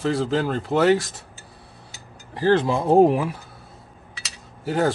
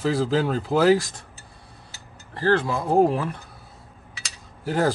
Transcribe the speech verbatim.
These have been replaced. Here's my old one. It has